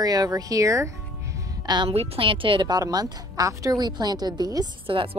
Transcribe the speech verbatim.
Over here, um, we planted about a month after we planted these, so that's